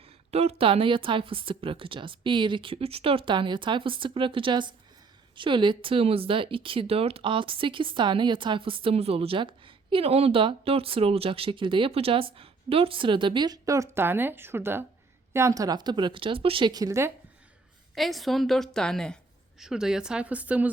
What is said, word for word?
dört tane yatay fıstık bırakacağız. bir, iki, üç, dört tane yatay fıstık bırakacağız. Şöyle tığımızda iki, dört, altı, sekiz tane yatay fıstığımız olacak. Yine onu da dört sıra olacak şekilde yapacağız. dört sırada bir dört tane şurada yan tarafta bırakacağız. Bu şekilde en son dört tane şurada yatay fıstığımız